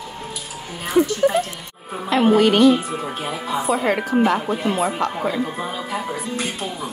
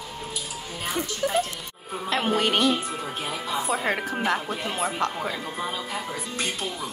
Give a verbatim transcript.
I'm waiting for her to come back with more popcorn.